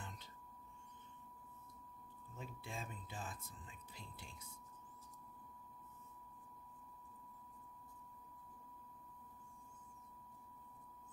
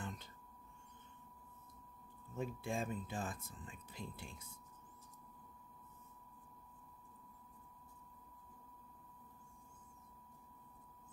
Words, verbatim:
I like dabbing dots on my paintings.